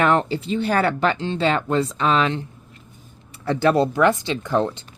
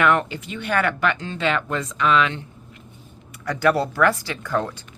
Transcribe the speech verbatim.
Now, if you had a button that was on a double-breasted coat,